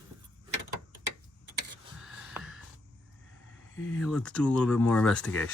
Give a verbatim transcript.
Let's do a little bit more investigation.